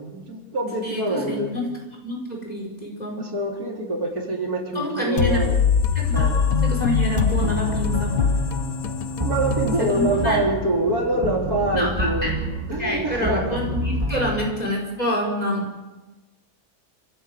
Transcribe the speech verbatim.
giusto Sì, così, obiettivamente. molto, molto critico. Sono critico perché se gli metti un Comunque mi viene... chilo... Sai cosa, Eh. sai cosa mi viene buona la pizza? Ma la pizza non la Secondo me... fai tu, ma non la No, fai vabbè. tu. Ok, però la condisco e la metto nel forno.